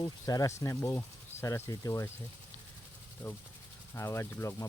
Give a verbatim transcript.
સરસ ને બહુ સરસ રીતે હોય છે. તો આવા જ બ્લોગમાં